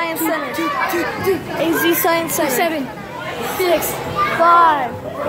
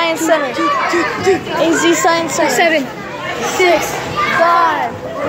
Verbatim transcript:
Science Center. A Z Science Center. Seven, six, five.